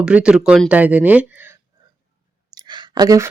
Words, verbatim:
ಕೊಬ್ಬರಿ ತುರ್ಕೊಳ್ತಾ ಇದ್ದೀನಿ. ಹಾಗೆ